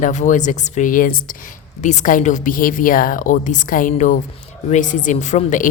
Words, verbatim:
I've always experienced this kind of behavior or this kind of racism from the